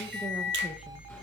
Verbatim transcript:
Thank you for the notification.